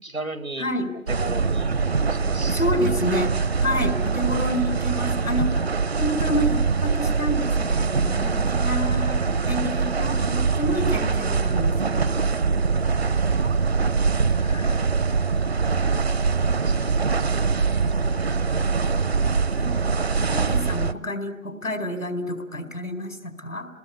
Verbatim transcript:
気軽にはい。お手頃に行けますそうでよね。すね。はい。お手頃に行けます。あの、たまたま一泊したんですけれども、時間的にとってもいいやり取りなんですよ。ケイさん、他に北海道以外にどこか行かれましたか？